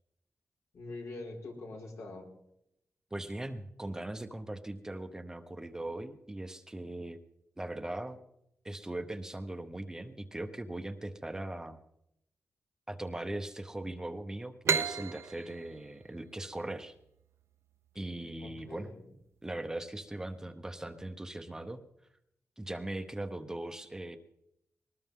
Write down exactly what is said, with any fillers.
Muy bien, ¿y tú cómo has estado? Pues bien, con ganas de compartirte algo que me ha ocurrido hoy y es que la verdad estuve pensándolo muy bien y creo que voy a empezar a, a tomar este hobby nuevo mío que es el de hacer, eh, el, que es correr. Y Ok. bueno, la verdad es que estoy bant- bastante entusiasmado. Ya me he creado dos.